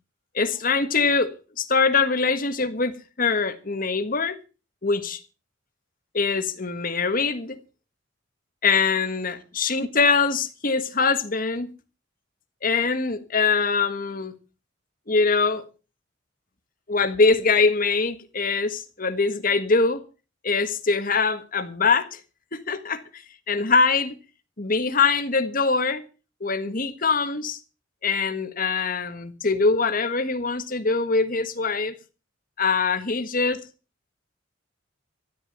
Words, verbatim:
is trying to start a relationship with her neighbor, which is married, and she tells his husband, and um, you know what this guy make is what this guy do is to have a bat and hide behind the door when he comes, and um, to do whatever he wants to do with his wife. Uh, he just